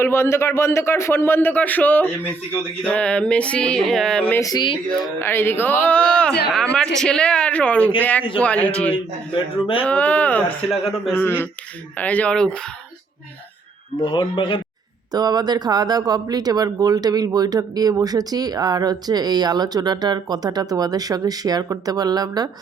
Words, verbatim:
বন্ধ কর বন্ধ কর ফোন বন্ধ কর শো মেসি মেসি আর এদিকে ও আমার ছেলে আর অরূপ এক কোয়ালিটি আর এই যে অরূপ মোহনবাগান। তো আমাদের খাওয়া দাওয়া কমপ্লিট, এবার গোল টেবিল বৈঠক নিয়ে বসেছি। আর হচ্ছে এই আলোচনাটার কথাটা তোমাদের সঙ্গে শেয়ার করতে পারলাম না।